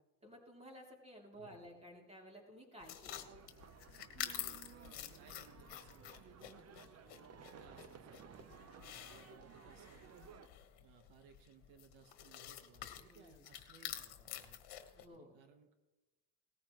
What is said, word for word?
तर मग तुम्हाला असा काही अनुभव आलाय का आणि त्यावेळेला तुम्ही काय केलं? अं, नाही नाही म्हणजे असं एकदा झालं की माझं कसं माझ्याकडं थोडंसं अ, कार्यक्षमतेला जास्त महत्त्व आहे. ठीक आहे, असंही करता येईल. हो. कारण